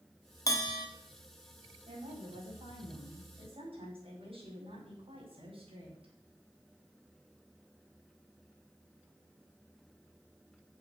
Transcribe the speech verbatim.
Their mother was a fine one, but sometimes they wished she would not be quite so strict.